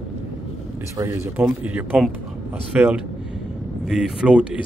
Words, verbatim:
This right here is your pump. If your pump has failed, the float is